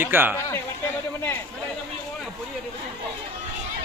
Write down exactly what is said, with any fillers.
Jika